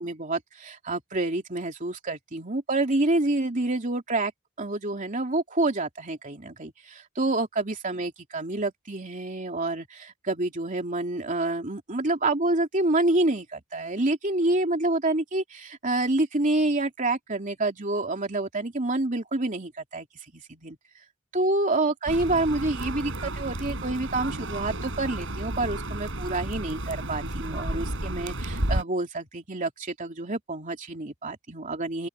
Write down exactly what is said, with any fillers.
में बहुत अ, प्रेरित महसूस करती हूँ, पर धीरे धीरे धीरे जो ट्रैक वो जो है ना वो खो जाता है कहीं ना कहीं। तो अ, कभी समय की कमी लगती है और कभी जो है मन अ, म- मतलब आप बोल सकती हैं मन ही नहीं करता है। लेकिन ये मतलब होता है ना कि अ, लिखने या ट्रैक करने का जो अ, मतलब होता है ना कि मन बिल्कुल भी नहीं करता है किसी किसी दिन। तो अ, कई बार मुझे ये भी दिक्कतें होती है, कोई भी काम शुरुआत तो कर लेती हूँ पर उसको मैं पूरा ही नहीं कर पाती हूँ और उसके मैं अ, बोल सकती हैं कि लक्ष्य तक जो है पहुँच ही नहीं पाती हूँ। अगर यही